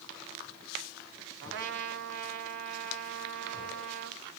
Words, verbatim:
(no speech)